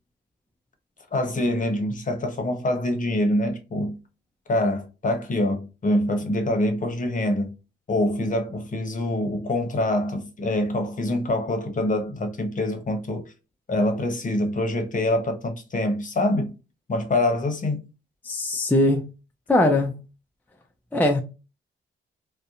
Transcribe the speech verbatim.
Fazer, né, de certa forma, fazer dinheiro, né? Tipo, cara, tá aqui, ó, eu declarei imposto de renda, ou fiz, a, eu fiz o, o contrato, é, cal- fiz um cálculo aqui para da, da tua empresa o quanto ela precisa, projetei ela para tanto tempo, sabe? Umas paradas assim. Se, cara, é.